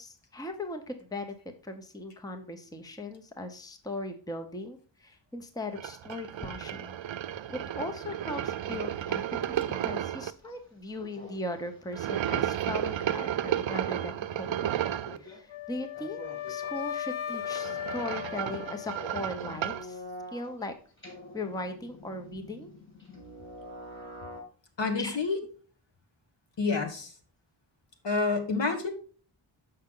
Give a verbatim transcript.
Everyone could benefit from seeing conversations as story building instead of story crushing. It also helps build empathy because you start viewing the other person as fellow character rather than opponent. Do you think school should teach storytelling as a core life skill like rewriting or reading? Honestly, yes. Uh, imagine